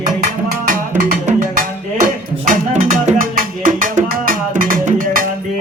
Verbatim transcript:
ஜெயமா